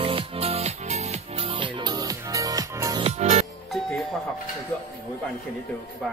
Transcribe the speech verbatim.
Thiết kế khoa học thời thượng với bàn khiển điện tử và